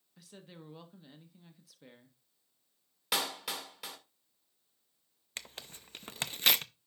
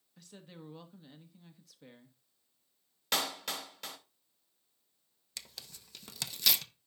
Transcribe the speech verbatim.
I said they were welcome to anything I could spare.